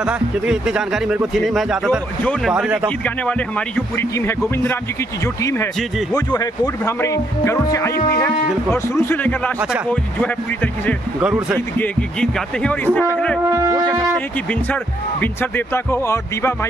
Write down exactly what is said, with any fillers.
था क्योंकि इतनी जानकारी मेरे को थी नहीं, मैं ज्यादातर जो, जो गीत गाने वाले हमारी जो पूरी टीम है, गोविंद राम जी की जो टीम है जी जी वो जो है कोट भ्रामरी गरुड़ से आई हुई है और शुरू से लेकर लास्ट अच्छा। तक वो जो है पूरी तरीके से गरुड़ से गीत, गीत गाते हैं। और इससे पहले वो क्या करते हैं कि बिनसर बिनसर देवता को और दीवा